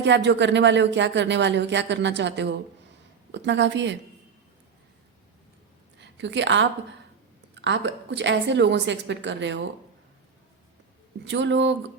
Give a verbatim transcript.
कि आप जो करने वाले हो, क्या करने वाले हो, क्या करना चाहते हो, उतना काफ़ी है। क्योंकि आप आप कुछ ऐसे लोगों से एक्सपेक्ट कर रहे हो जो लोग